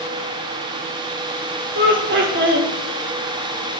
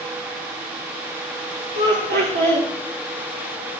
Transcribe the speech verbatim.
(no speech)